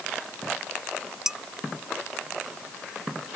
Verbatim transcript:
(no speech)